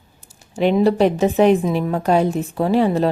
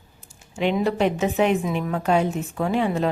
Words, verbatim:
రెండు పెద్ద సైజు నిమ్మకాయలు తీసుకొని అందులో